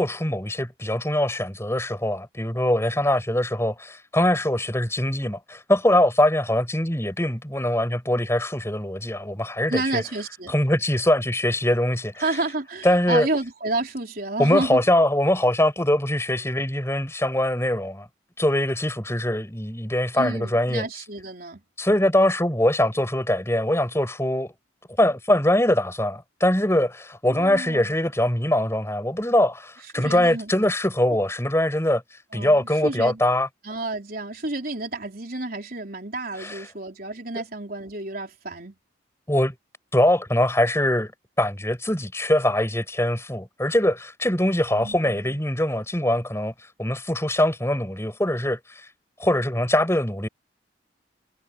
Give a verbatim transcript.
做出某一些比较重要选择的时候啊，比如说我在上大学的时候，刚开始我学的是经济嘛，那后来我发现好像经济也并不能完全剥离开数学的逻辑啊，我们还是得那那去确实。通过计算去学习一些东西。但啊，是又回到数学了。我们好像我们好像不得不去学习微积分相关的内容啊，作为一个基础知识，以以便于发展这个嗯，专业。那是的呢。所以在当时我想做出的改变，我想做出换换专业的打算了。但是这个我刚开始也哦，是一个比较迷茫的状态，我不知道什么专业真的适合我，什么专业真的比较哦，跟我比较数学搭。哦，这样，数学对你的打击真的还是蛮大的，就是说只要是跟它相关的就有点儿烦。我主要可能还是感觉自己缺乏一些天赋，而这个这个东西好像后面也被印证了。尽管可能我们付出相同的努力，或者是或者是可能加倍的努力。